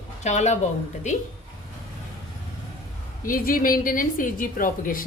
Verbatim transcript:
చాలా బాగుంటుంది. Easy maintenance, easy propagation.